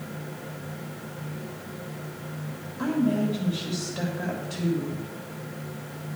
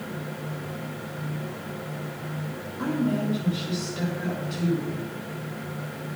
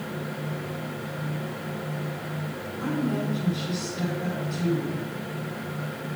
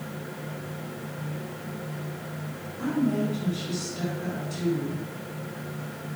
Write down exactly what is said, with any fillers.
I imagine she stuck up too.